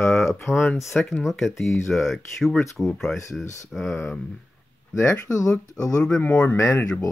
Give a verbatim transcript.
Uh, upon second look at these uh, Q*bert School prices, um, they actually looked a little bit more manageable